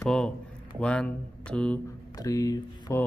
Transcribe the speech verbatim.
four. One, two, three, four.